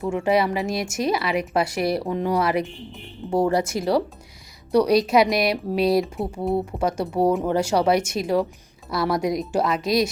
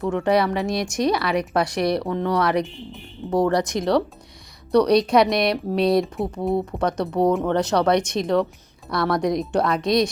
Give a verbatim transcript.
পুরোটাই আমরা নিয়েছি। আরেক পাশে অন্য আরেক বউরা ছিল। তো এইখানে মেয়ের ফুপু ফুপাতো বোন ওরা সবাই ছিল, আমাদের একটু আগে